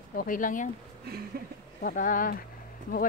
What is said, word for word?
Okay lang yan. Para mawala